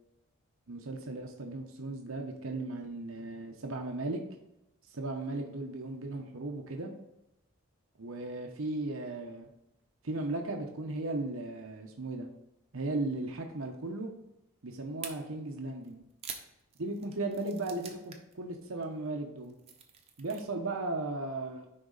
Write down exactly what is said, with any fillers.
مسلسل يا اسطى جيم اوف ثرونز ده بيتكلم عن آه، سبع ممالك. السبع ممالك دول بيقوم بينهم حروب وكده. وفي آه، في مملكة بتكون هي ال- آه، اسمه ايه ده، هي اللي الحاكمة لكله، بيسموها كينجز لاندنج. دي بيكون فيها الملك بقى اللي بيحكم كل السبع ممالك دول. بيحصل بقى